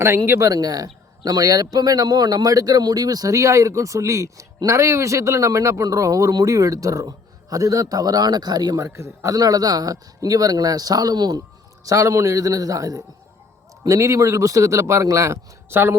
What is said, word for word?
ஆனால் இங்கே பாருங்கள், நம்ம எப்போவுமே நம்ம நம்ம எடுக்கிற முடிவு சரியாக இருக்குன்னு சொல்லி நிறைய விஷயத்தில் நம்ம என்ன பண்ணுறோம், ஒரு முடிவு எடுத்துடுறோம். அதுதான் தவறான காரியமாக இருக்குது. அதனால தான் இங்கே பாருங்களேன், சாலமோன் சாலமோன் எழுதினது தான் இது. இந்த நீதிமொழிகள் புஸ்தகத்தில் பாருங்களேன், சாலமோன்